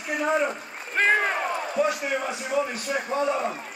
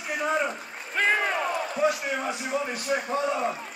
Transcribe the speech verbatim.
Narod, poštujem vas i volim sve, hvala vam.